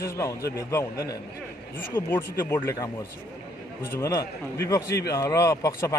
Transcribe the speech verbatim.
मा हुन्छ भेदभाव हुँदैन जसको बोर्ड छ त्यो बोर्डले काम गर्छ बुझ्नु भएन विपक्षी र पक्ष